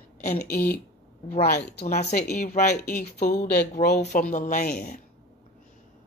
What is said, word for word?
and eat right. When I say eat right, eat food that grows from the land.